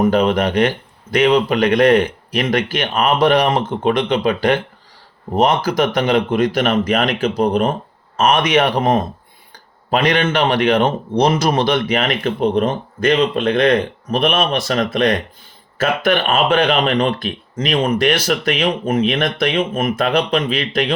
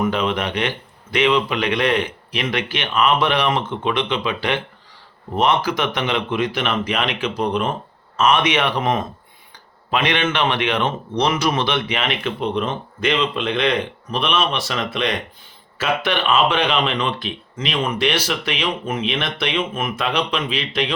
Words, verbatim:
உண்டாவதாக. தேவ பிள்ளைகளே, இன்றைக்கு ஆபிரகாமுக்கு கொடுக்கப்பட்ட வாக்கு தத்தங்களை குறித்து நாம் தியானிக்க போகிறோம். ஆதியாகமம் பனிரெண்டாம் அதிகாரம் ஒன்று முதல் தியானிக்க போகிறோம். தேவ பிள்ளைகளே, முதலாம் வசனத்தில் கர்த்தர் ஆபிரகாமை நோக்கி, நீ உன் தேசத்தையும் உன் இனத்தையும் உன் தகப்பன் வீட்டையும்